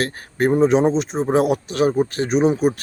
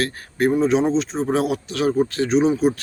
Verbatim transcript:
বিভিন্ন জনগোষ্ঠীর উপরে অত্যাচার করছে, জুলুম করছে।